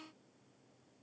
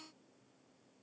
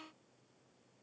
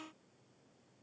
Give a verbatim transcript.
(no speech)